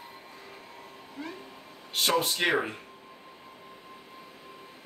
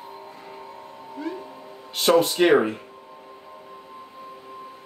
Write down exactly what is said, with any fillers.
So scary.